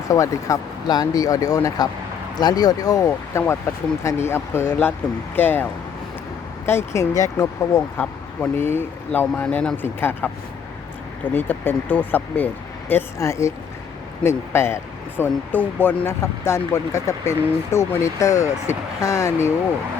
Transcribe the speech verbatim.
สวัสดีครับร้านดีออดิโอนะครับร้านดีออดิโอจังหวัดปทุมธานีอำเภอลาดหลุมแก้วใกล้เคียงแยกนพวงศ์ครับวันนี้เรามาแนะนำสินค้าครับตัวนี้จะเป็นตู้ซับเบส เอส อาร์ เอ็กซ์ หนึ่งแปดส่วนตู้บนนะครับด้านบนก็จะเป็นตู้มอนิเตอร์สิบห้านิ้ว